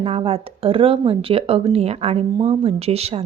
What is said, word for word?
नावात र म्हणजे अग्नी आणि म म्हणजे शांती.